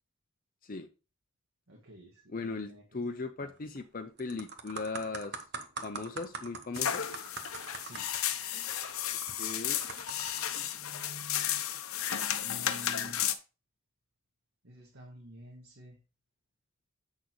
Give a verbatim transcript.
Sí. Ok, eso Bueno, el tiene que ser. tuyo participa en películas famosas, muy famosas. Sí. Ok. Mm, es estadounidense.